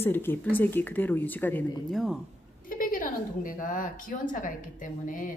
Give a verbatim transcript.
이렇게 예쁜 색이 그대로 유지가 되는군요. 태백이라는 동네가 기온차가 있기 때문에